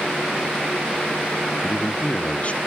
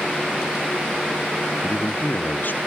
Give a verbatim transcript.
Even here,